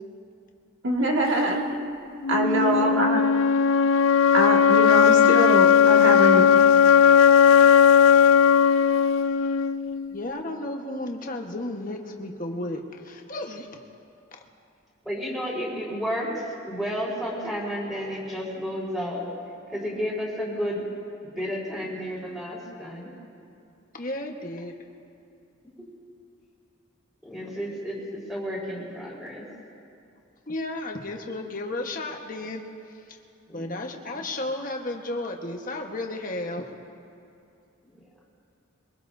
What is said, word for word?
I know I'm, uh, I, you know, I'm still, I'm having, Yeah, I don't know if I want to try Zoom next week or what. but you know, it, it works well sometime and then it just goes out because it gave us a good bit of time there the last time. Yeah, it did. It's it's it's it's a work in progress. Yeah, I guess we'll give it a shot then. But I, sh- I sure have enjoyed this. I really have. Yeah.